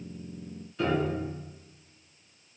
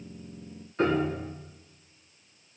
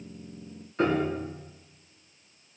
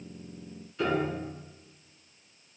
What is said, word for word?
(no speech)